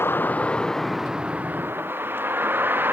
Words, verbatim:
(no speech)